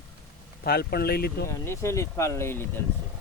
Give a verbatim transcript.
ફાલ પણ લઈ લીધો? નીચેલી જ ફાલ લઈ લીધેલ છે.